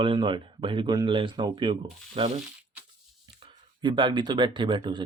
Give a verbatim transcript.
Solenoid બહિર્ગોળીય લેન્સના ઉપયોગો. બરાબર. વિભાગ ડી તો બેઠે બેઠું છે.